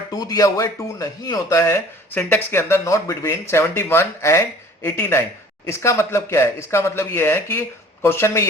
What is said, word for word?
To दिया हुआ है, टू नहीं होता है सिंटेक्स के अंदर, not between seventy one and eighty nine. इसका मतलब क्या है? इसका मतलब यह है कि क्वेश्चन में